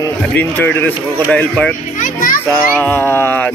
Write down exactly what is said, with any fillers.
Adventure dito sa Crocodile Park sa